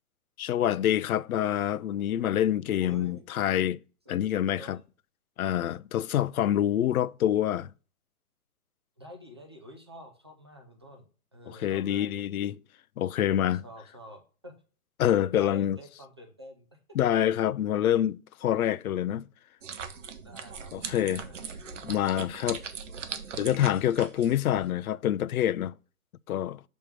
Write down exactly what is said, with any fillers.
สวัสดีครับมาวันนี้มาเล่นเกมทายอันนี้กันไหมครับอ่าทดสอบความรู้รอบตัวได้ดิได้ดิเฮ้ยชอบชอบมากคุณต้นเออโอเคดีชอบเลยดีดีโอเคมาชอบชอบเออกำลังได้ได้ความตื่นเต้น ได้ครับมาเริ่มข้อแรกกันเลยนะได้ครับโอเคมาครับเดี๋ยวจะถามเกี่ยวกับภูมิศาสตร์หน่อยครับเป็นประเทศเนาะแล้วก็